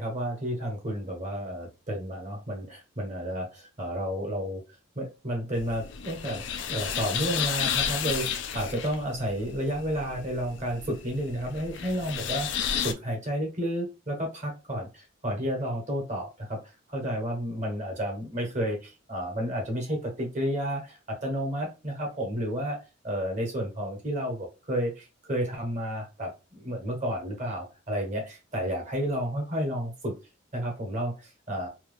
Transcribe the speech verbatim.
ครับว่าที่ทางคุณแบบว่าเอ่อเป็นมาเนาะมันมันอาจจะเอ่อเราเรามมันเป็นมาตั้งแต่เอ่อต่อเนื่องมานะครับเลยอาจจะต้องอาศัยระยะเวลาในลองการฝึกนิดหนึ่งนะครับให้ให้ลองแบบว่าฝึกหายใจลึกๆแล้วก็พักก่อนก่อนที่จะลองโต้ตอบนะครับเข้าใจว่ามันอาจจะไม่เคยอ่ามันอาจจะไม่ใช่ปฏิกิริยาอัตโนมัตินะครับผมหรือว่าเอ่อในส่วนของที่เราแบบเคยเคยทำมาแบบเหมือนเมื่อก่อนหรือเปล่าอะไรอย่างเงี้ย แต่อยากให้ลองค่อยๆลองฝึกนะครับผมลองเอ่อ